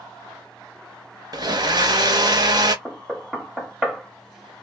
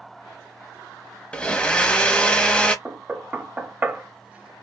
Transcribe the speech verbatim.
(no speech)